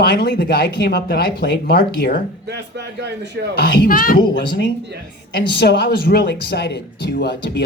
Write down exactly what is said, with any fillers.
Finally, the guy came up that I played, Mark Gere. Best bad guy in the show. Uh, he was cool, wasn't he? Yes. And so I was really excited to uh, to be